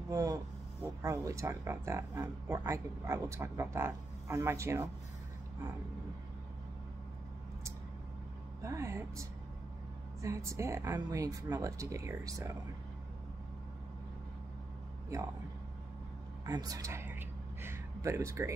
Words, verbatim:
we'll we'll probably talk about that, um, or I could, I will talk about that on my channel. Um, but that's it. I'm waiting for my lift to get here, so y'all, I'm so tired, but it was great.